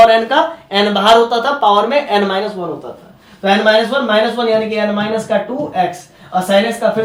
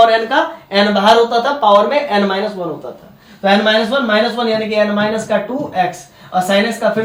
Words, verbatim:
और n का n बाहर होता था, पावर में n माइनस वन होता था, तो n minus one minus one यानी कि n माइनस का टू एक्स और sin x का फिर